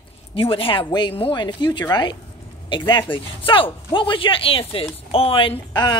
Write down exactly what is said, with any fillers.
you would have way more in the future, right? Exactly. So, what was your answers on um